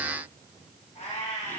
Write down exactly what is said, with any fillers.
(no speech)